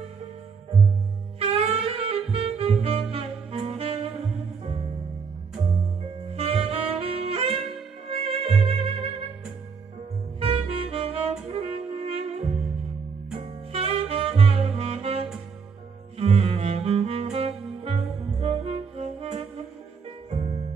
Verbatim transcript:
(no speech)